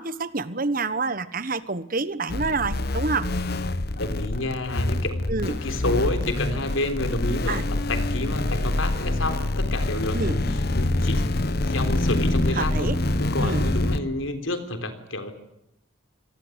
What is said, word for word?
cái xác nhận với nhau á là cả hai cùng ký cái bản đó rồi, đúng hông? Đồng ý nha, như kiểu chữ Ừm. ký số ấy, chỉ cần hai bên người đồng ý rồi, À. xong tạch ký vào, tạch vào phát thế xong, tất cả đều được, Ừm. chỉ theo xử lý trong giây Hợp lát thôi. lý, Còn ừm. đúng là như trước thật là, kiểu